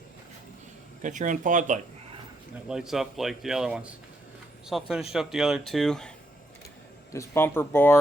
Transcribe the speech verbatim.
Got your own pod light that lights up like the other ones. So I finished up the other two. This bumper bar